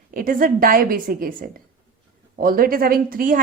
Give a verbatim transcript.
It is a dibasic acid. Although it is having three